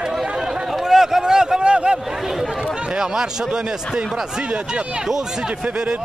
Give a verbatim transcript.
É a Marcha do M S T em Brasília, dia doze de fevereiro.